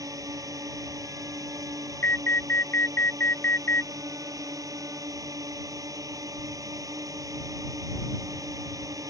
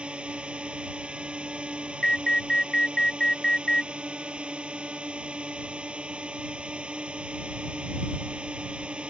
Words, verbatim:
(no speech)